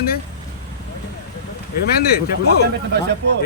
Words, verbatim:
ఏమైంది చెప్పు చెప్పు